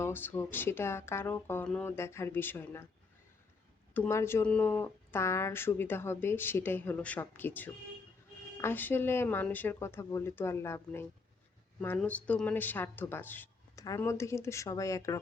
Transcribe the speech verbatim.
Loss হোক সেটা কারো কোনো দেখার বিষয় না। তোমার জন্য তার সুবিধা হবে সেটাই হলো সব কিছু। আসলে মানুষের কথা বলে তো আর লাভ নেই, মানুষ তো মানে স্বার্থবাজ, তার মধ্যে কিন্তু সবাই একরকম